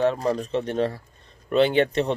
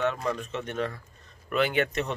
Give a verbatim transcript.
মানুষ কদিন রোহিঙ্গাতে